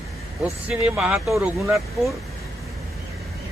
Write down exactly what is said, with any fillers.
Ashwini Mahato, Raghunathpur.